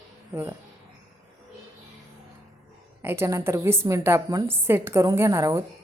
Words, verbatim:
बघा. याच्यानंतर वीस मिनटं आपण सेट करून घेणार आहोत.